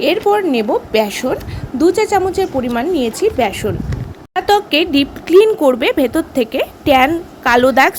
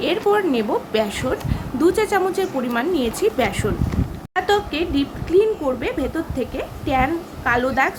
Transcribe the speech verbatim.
এরপর নেব বেসন, দু চা চামচের পরিমাণ নিয়েছি বেসন। ত্বককে ডিপ ক্লিন করবে ভেতর থেকে, ট্যান, কালো দাগ